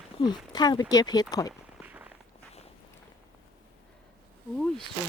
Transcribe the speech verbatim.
ทางไปเก็บเห็ดข่อยอุ้ยสวย